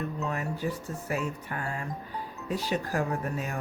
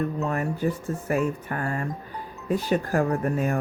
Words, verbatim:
one just to save time. It should cover the nail